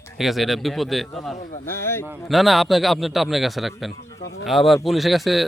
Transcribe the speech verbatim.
ঠিক আছে, এটা বিপদে না না আপনাকে আপনারটা আপনার কাছে রাখবেন, আবার পুলিশের কাছে